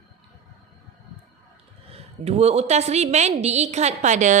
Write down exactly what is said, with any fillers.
Dua utas riben diikat pada